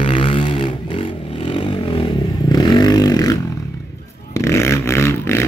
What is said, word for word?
(no speech)